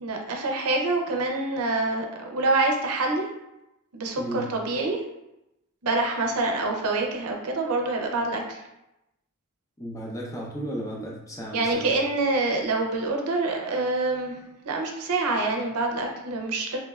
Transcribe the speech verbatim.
ده آخر حاجة، وكمان آه، ولو عايز تحلي بسكر مم. طبيعي، بلح مثلا أو فواكه أو كده، برضه هيبقى بعد الأكل. بعد الأكل على طول ولا بعد الأكل بساعة يعني مثلا؟ كأن لو بالأوردر، أم، لا مش بساعة، يعني بعد الأكل مش